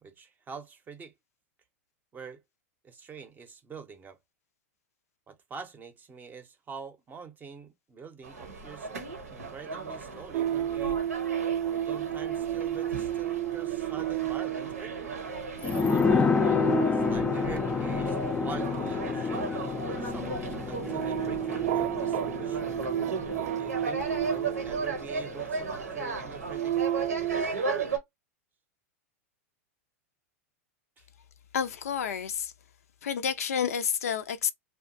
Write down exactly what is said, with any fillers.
which helps predict where a strain is building up. What fascinates me is how mountain building occurs incredibly slowly for a long time still but still because sudden environment. It's like the earth is quietly reshaping itself without any breaking of the surface. I would never be able to accurately predict. Of course, prediction is still